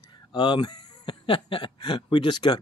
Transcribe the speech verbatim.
Um, we just got